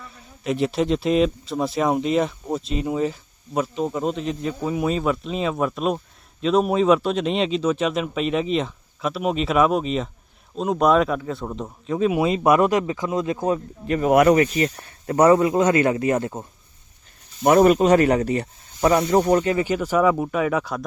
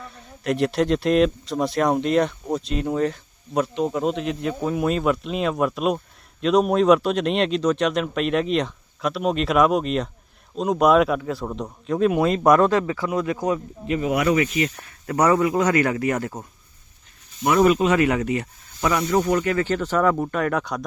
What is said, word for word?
ਤੇ ਜਿੱਥੇ ਜਿੱਥੇ ਸਮੱਸਿਆ ਆਉਂਦੀ ਆ ਉਸ ਚੀਜ਼ ਨੂੰ ਇਹ ਵਰਤੋਂ ਕਰੋ। ਤੇ ਜੇ ਕੋਈ ਮੂੰਹ ਵਰਤਣੀ ਆ ਵਰਤ ਲਓ। ਜਦੋਂ ਮੂੰਹ ਵਰਤੋਂ 'ਚ ਨਹੀਂ ਹੈਗੀ, ਦੋ ਚਾਰ ਦਿਨ ਪਈ ਰਹਿ ਗਈ ਆ, ਖਤਮ ਹੋ ਗਈ, ਖਰਾਬ ਹੋ ਗਈ ਆ, ਉਹਨੂੰ ਬਾਹਰ ਕੱਢ ਕੇ ਸੁੱਟ ਦਿਓ। ਕਿਉਂਕਿ ਮੂੰਹ ਬਾਹਰੋਂ ਤਾਂ ਵੇਖਣ ਨੂੰ ਦੇਖੋ, ਜੇ ਬਾਹਰੋਂ ਵੇਖੀਏ ਤਾਂ ਬਾਹਰੋਂ ਬਿਲਕੁਲ ਹਰੀ ਲੱਗਦੀ ਆ। ਦੇਖੋ ਬਾਹਰੋਂ ਬਿਲਕੁਲ ਹਰੀ ਲੱਗਦੀ ਆ, ਪਰ ਅੰਦਰੋਂ ਫੋਲ ਕੇ ਵੇਖੀਏ ਤਾਂ ਸਾਰਾ ਬੂਟਾ ਜਿਹੜਾ ਖਾਧਾ